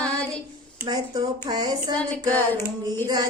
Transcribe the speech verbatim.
मैं तो फैशन करूंगी।